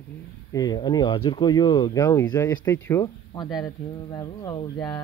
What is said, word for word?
ए अनि हजुरको यो गाउँ हिजो यस्तै थियो अँध्यारो थियो बाबु अब